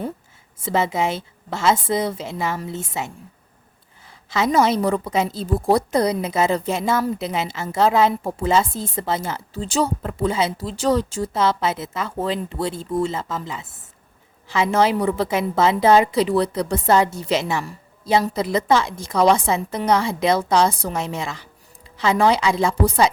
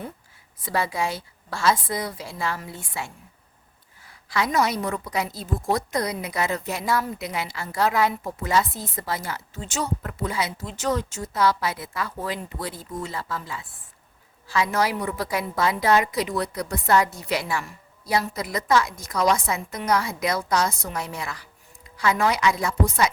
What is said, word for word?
sebagai bahasa Vietnam lisan. Hanoi merupakan ibu kota negara Vietnam dengan anggaran populasi sebanyak tujuh perpuluhan tujuh juta pada tahun dua ribu lapan belas. Hanoi merupakan bandar kedua terbesar di Vietnam yang terletak di kawasan tengah delta Sungai Merah. Hanoi adalah pusat